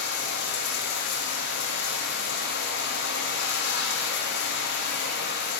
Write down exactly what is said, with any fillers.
(no speech)